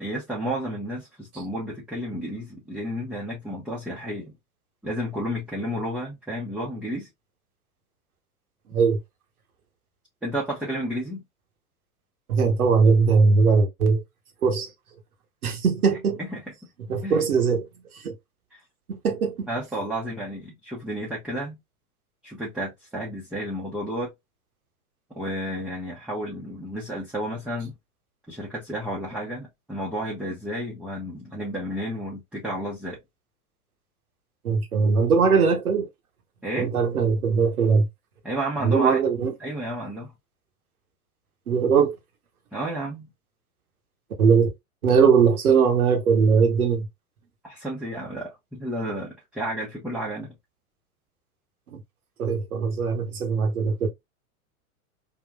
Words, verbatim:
يا اسطى معظم الناس في اسطنبول بتتكلم انجليزي، لان انت هناك في منطقه سياحيه، لازم كلهم يتكلموا لغه، فاهم، لغه انجليزي. ايوه. انت بتعرف تتكلم انجليزي؟ طبعا يا ابني، انا بعرف ايه، اوف كورس. اوف كورس يا زين. يا اسطى والله العظيم يعني شوف دنيتك كده، شوف انت هتستعد ازاي للموضوع دوت، ويعني حاول نسأل سوا مثلا في شركات سياحة ولا حاجة الموضوع هيبدأ ازاي، وهنبدأ منين، ونتكل على الله ازاي. ان شاء الله عندهم حاجه هناك طيب. انت ايه؟ عارف انا في الدول كلها ايوه يا عم عندهم عندهم حاجه عادي. هناك ايوه يا عم عندهم. بيقولوا اه يا عم. ولا ايه؟ نقلوا بالحصينه هناك ولا ايه الدنيا؟ احسنت ايه يا عم، لا لا لا لا، في حاجات، في كل حاجة هنا. طيب خلاص، انا حسابي معاك كده كده.